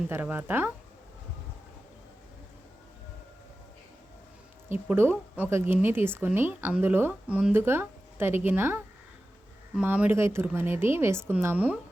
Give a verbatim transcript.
తర్వాత ఇప్పుడు ఒక గిన్నె తీసుకొని అందులో ముందుగా తరిగిన మామిడికాయ తురుము అనేది వేసుకుందాము.